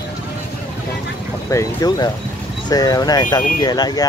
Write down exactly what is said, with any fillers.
Mặt tiền trước nè, xe bữa nay người ta cũng về lại ra